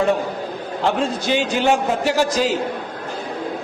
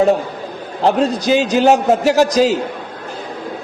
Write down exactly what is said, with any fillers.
అభివృద్ధి చేయి, జిల్లాకు ప్రత్యేక చేయి